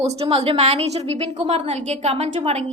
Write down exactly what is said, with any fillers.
പോസ്റ്റും അതിന് മാനേജർ വിപിൻ കുമാർ നൽകിയ കമന്റും അടങ്ങി